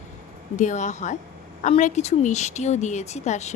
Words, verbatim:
দেওয়া হয়। আমরা কিছু মিষ্টিও দিয়েছি তার সাথে।